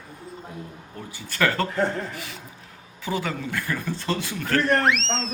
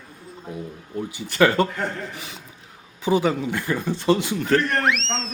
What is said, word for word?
오, 오 진짜요? 프로 당근데 그러면 선수인데?